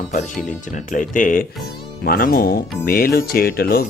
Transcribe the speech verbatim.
పరిశీలించినట్లయితే మనము మేలు చేయుటలో